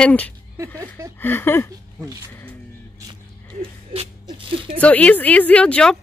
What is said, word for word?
friend. So is is your job